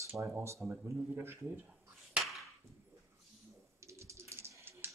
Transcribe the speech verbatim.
zwei aus, damit Window wieder steht.